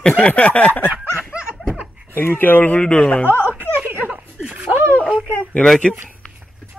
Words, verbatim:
You can't hold for the door, man. Oh, okay. Oh, okay. You like it?